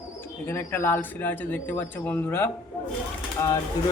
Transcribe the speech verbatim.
এখানে একটা লাল শিরা আছে দেখতে পাচ্ছ বন্ধুরা, আর দুটো